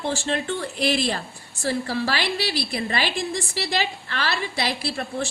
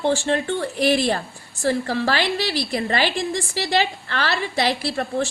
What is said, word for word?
proportional to area. So in combined way we can write in this way that R directly proportional